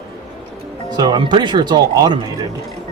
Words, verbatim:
So I'm pretty sure it's all automated.